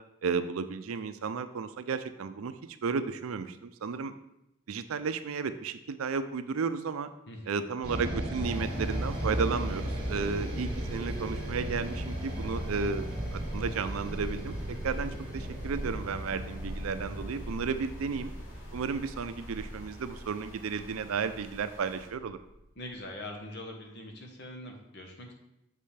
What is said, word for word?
eee, bulabileceğim insanlar konusunda gerçekten bunu hiç böyle düşünmemiştim. Sanırım dijitalleşmeye evet, bir şekilde ayak uyduruyoruz ama, Hı hı. eee, tam olarak bütün nimetlerinden faydalanmıyoruz. Eee, iyi ki seninle konuşmaya gelmişim ki bunu, eee, aklımda canlandırabildim. Tekrardan çok teşekkür ediyorum ben verdiğin bilgilerden dolayı. Bunları bir deneyeyim. Umarım bir sonraki görüşmemizde bu sorunun giderildiğine dair bilgiler paylaşıyor olurum. Ne güzel, yardımcı olabildiğim için sevindim. Görüşmek